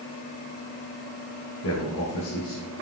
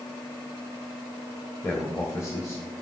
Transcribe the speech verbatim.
There were officers